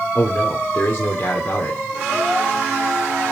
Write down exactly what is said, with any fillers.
Oh no, there is no dad about it.